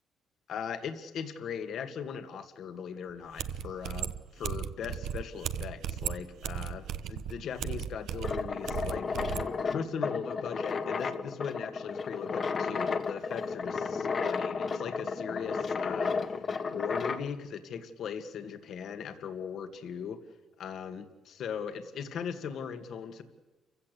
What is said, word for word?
Uh, it's it's great. It actually won an Oscar, believe it or not, for uh, for best special effects. Like uh, the, the Japanese Godzilla movies, like most of them are low budget, and this, this one actually was pretty low budget too. The effects are just stunning. It's like a serious uh, war movie because it takes place in Japan after World War Two. Um, so it's it's kind of similar in tone to